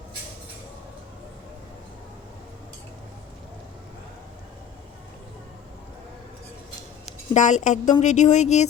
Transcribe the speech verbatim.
ডাল একদম রেডি হয়ে গিয়েছে।